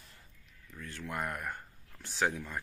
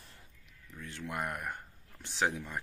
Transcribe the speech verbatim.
The reason why I'm setting my